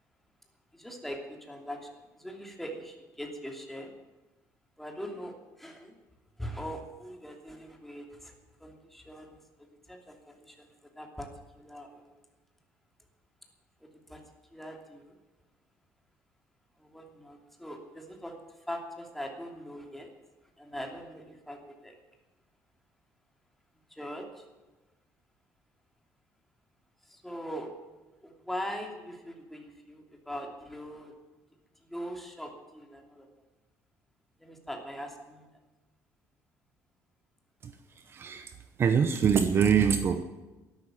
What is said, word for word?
It's just like a transaction. It's only fair if you get your share, but I don't know who or who you're dealing with, conditions, or the terms and conditions for that particular for the particular deal or whatnot. So there's a lot of factors that I don't know yet, and I don't know if I could like judge. So why do you feel the way you feel about the old, the, the old shop deal and all of that? Let me start by asking you that. I just feel it's very important.